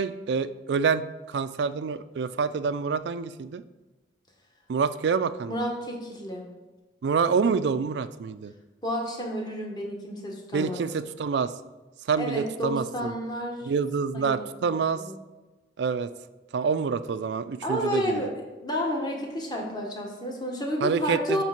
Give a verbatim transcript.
e, ölen, kanserden ö- vefat eden Murat hangisiydi? Murat Göğebakan mı? Murat Kekilli. Murat o muydu, o Murat mıydı? Bu akşam ölürüm beni kimse Beni kimse tutamaz. tutamaz. Sen bile Evet, tutamazsın. doksanlar. Yıldızlar Hayır. tutamaz. Evet. Evet. Tamam, o Murat o zaman. Ama Üçüncü de böyle değil. daha memleketli şarkılar çalsın. Sonuçta bugün parti Hareketli